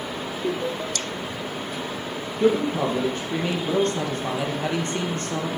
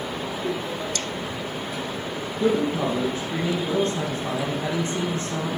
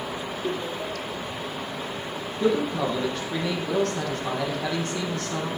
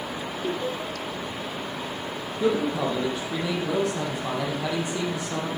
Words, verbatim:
Good, well, it looked pretty well satisfying. Having seen some